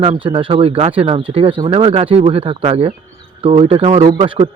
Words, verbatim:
নামছে না, সবাই গাছে নামছে, ঠিক আছে, মানে আমার গাছেই বসে থাকতো আগে, তো ওইটাকে আমার অভ্যাস করতে